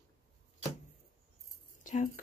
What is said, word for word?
Ciao.